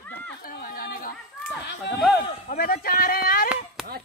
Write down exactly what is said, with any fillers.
अबे तो चार है यार।